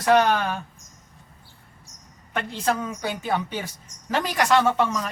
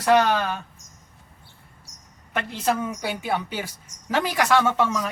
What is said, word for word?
sa tag isang twenty amperes na may kasama pang mga